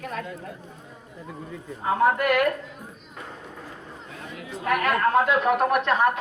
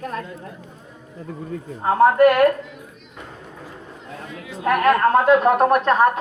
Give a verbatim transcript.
আমাদের আমাদের প্রথম হচ্ছে হাত